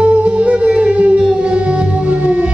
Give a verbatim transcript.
(no speech)